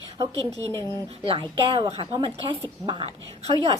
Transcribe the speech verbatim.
เขากินทีหนึ่งหลายแก้วอะค่ะเพราะมันแค่สิบบาทเขาหยอด